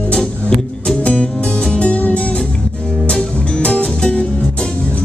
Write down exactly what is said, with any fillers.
(no speech)